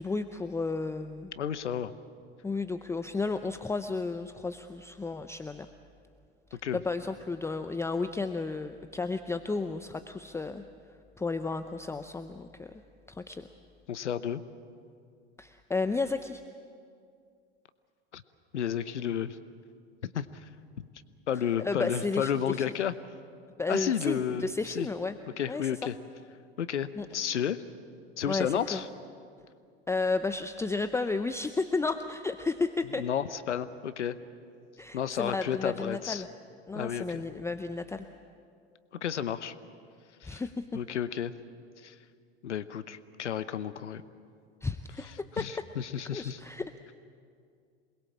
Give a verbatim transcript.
bruit pour, heu Ah oui, ça va. oui, donc heu, au final, on on se croise, heu, on se croise sou souvent chez ma mère. OK. Là, par exemple, dans il y a un week-end, heu, qui arrive bientôt où on sera tous, heu, pour aller voir un concert ensemble, donc heu, tranquille. Concert de? Heu, Miyazaki. Miyazaki le pas le Heu, pas bah, le c'est les pas le fi des films mangaka? bah, Ah heu, si, si, de le ses films, si. ouais. OK, Ouais, oui, c'est OK. ça. OK, Mmh. stylé. C'est où, c'est Ouais, à c'est cool. Nantes? Heu, bah, je je te dirai pas, mais oui, non. Non, c'est pas Nan OK. Non, ça C'est aurait ma pu être ma à ville natale. Brest. Non, Ah non, oui, c'est ma OK. ville ma ville natale. OK, ça marche. OK, OK. Bah écoute, carré comme au Corée.